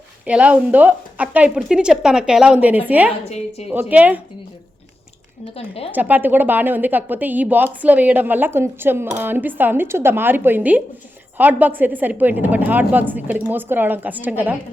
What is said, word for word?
ఎలా ఉందో అక్క ఇప్పుడు తిని చెప్తాను అక్క ఎలా ఉంది అనేసి. ఓకే, ఎందుకంటే చపాతీ కూడా బాగానే ఉంది, కాకపోతే ఈ బాక్స్లో వేయడం వల్ల కొంచెం అనిపిస్తూ ఉంది. చూద్దాం, మారిపోయింది. హాట్ బాక్స్ అయితే సరిపోయింది, బట్ హాట్ బాక్స్ ఇక్కడికి మోసుకురావడం కష్టం కదా.